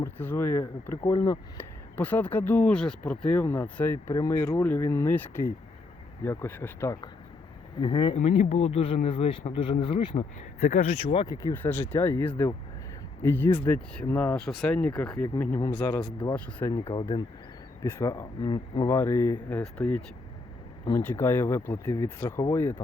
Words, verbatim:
Амортизує прикольно. Посадка дуже спортивна, цей прямий руль, він низький, якось ось так. Угу. Мені було дуже незвично, дуже незручно. Це каже чувак, який все життя їздив і їздить на шосейниках, як мінімум зараз два шосейника, один після аварії стоїть, він чекає виплати від страхової.